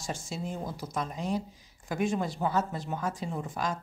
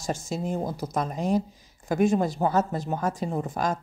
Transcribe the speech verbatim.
عشر سنة وانتوا طالعين، فبيجوا مجموعات مجموعات هن ورفقات